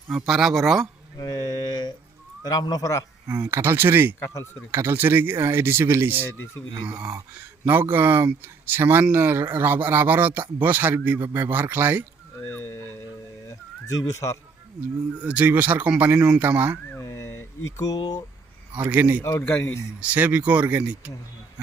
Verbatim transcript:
পাড়া বড় রামনফরা Kanthalchhari Kanthalchhari Kanthalchhari ADC village ADC village knock সেমান রাবারত বস সার ব্যবহার খায় জৈব সার জৈব সার কোম্পানির মুং তামা eco organic organic সেব eco organic